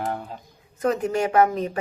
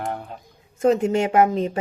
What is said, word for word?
ครับส่วนที่แม่ปามี